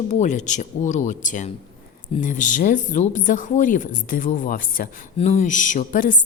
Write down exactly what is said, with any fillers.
боляче у роті. Невже зуб захворів? Здивувався. Ну і що, перестав